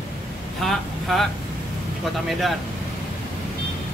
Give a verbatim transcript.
H H Kota Medan.